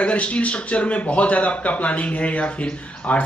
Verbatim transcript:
अगर steel structure में बहुत ज्यादा आपका प्लानिंग है या फिर